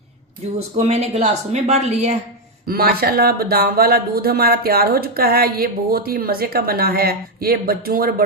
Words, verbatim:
Juice को मैंने गिलासों में भर लिया है। माशाल्लाह बादाम वाला दूध हमारा तैयार हो चुका है। ये बहुत ही मजे का बना है। ये बच्चों और